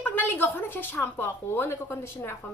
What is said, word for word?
Pag naligo ako, nagsha-shampoo ako, nagko-conditioner ako